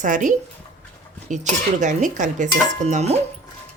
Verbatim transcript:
ఒకసారి ఈ చిక్కుడుకాయల్ని కలిపేసేసుకుందాము.